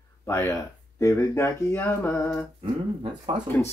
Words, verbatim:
by uh, David Nakayama. Mm, that's possible.